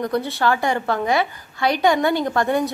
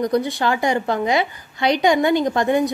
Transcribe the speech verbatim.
கொஞ்சம் ஷார்ட்டா இருப்பாங்க. ஹைட்டா இருந்தா நீங்க பதினஞ்சு